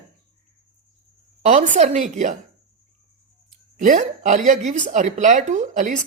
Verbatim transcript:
Answer नहीं किया। Clear? Alia gives a reply to allies